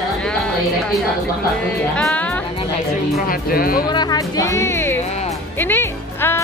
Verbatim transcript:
Kita mulai review satu persatu ya. Murah haji. Murah haji. Ini uh,